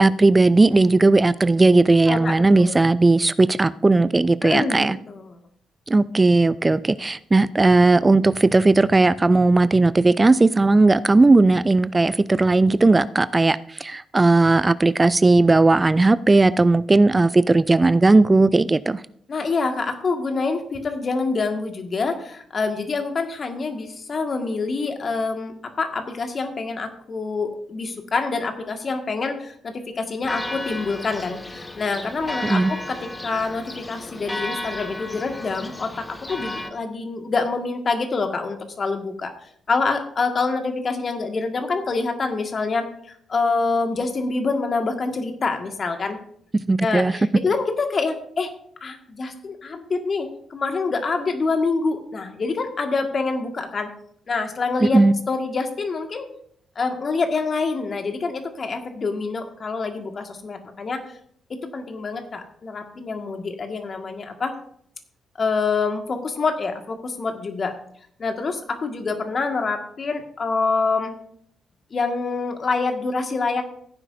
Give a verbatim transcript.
A pribadi dan juga WA kerja gitu ya, yang mana bisa di-switch akun kayak gitu ya, Kak, ya? Oke oke oke. Nah, eee, untuk fitur-fitur kayak kamu mati notifikasi sama enggak kamu gunain kayak fitur lain gitu nggak, Kak? Kayak, eee, aplikasi bawaan HP atau mungkin, eee, fitur jangan ganggu kayak gitu? Nah iya, Kak, aku gunain fitur jangan ganggu juga, mmm, jadi aku kan hanya bisa memilih, mmm, apa, aplikasi yang pengen aku bisukan dan aplikasi yang pengen notifikasinya aku timbulkan kan. Nah, karena menurut aku Mhm. ketika notifikasi dari Instagram itu diredam, otak aku tuh jug lagi nggak meminta gitu loh, Kak, untuk selalu buka. Kalau a eee, kalau notifikasinya nggak diredam kan kelihatan misalnya, mmm, Justin Bieber menambahkan cerita misal kan. Nah, Betul. itu kan kita kayak, "Eh, ah, Justin update nih, kemarin nggak update dua minggu." Nah, jadi kan ada pengen buka kan. Nah, setelah ngelihat Mhm. story Justin mungkin, eee, ngelihat yang lain. Nah, jadi kan itu kayak efek domino kalau lagi buka sosmed. Makanya itu penting banget, Kak, nerapin yang mode tadi yang namanya apa, mmm, focus mode ya, focus mode juga. Nah, terus aku juga pernah nerapin, mmm, yang layar durasi layar